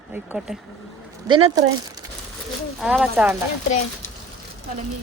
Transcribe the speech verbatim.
ആയിക്കോട്ടെ. ഇതിനെത്ര? ആ വച്ചാണ്ട.